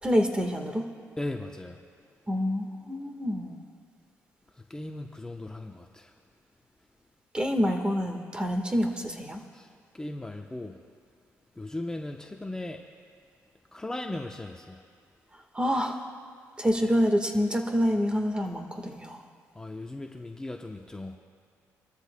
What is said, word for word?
플레이스테이션으로? 네, 맞아요. 어... 그래서 게임은 그 정도로 하는 것 같아요. 게임 말고는 다른 취미 없으세요? 게임 말고 요즘에는 최근에 클라이밍을 시작했어요. 아, 제 주변에도 진짜 클라이밍 하는 사람 많거든요. 아, 요즘에 좀 인기가 좀 있죠.